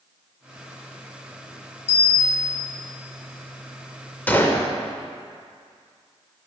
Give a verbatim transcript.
(no speech)